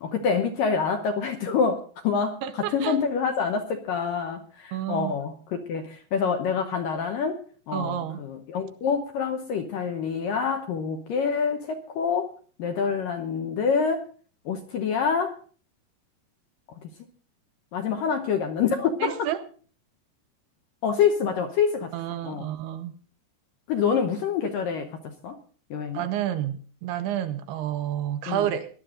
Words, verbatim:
어, 그때 엠비티아이를 안 왔다고 해도 아마 같은 선택을 하지 않았을까. 어, 어, 그렇게. 그래서 내가 간 나라는, 어, 어, 그, 영국, 프랑스, 이탈리아, 독일, 체코, 네덜란드, 오스트리아, 어디지? 마지막 하나 기억이 안 난다. 스위스? 어, 스위스, 맞아. 스위스 어, 갔었어. 어. 어. 근데 너는 무슨 계절에 갔었어? 여행을? 나는, 나는, 어, 응. 가을에.